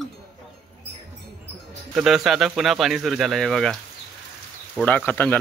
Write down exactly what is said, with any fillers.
तर दोस्त आता पुन्हा पाणी सुरू झालं आहे बघा, पुढा खतम झाला.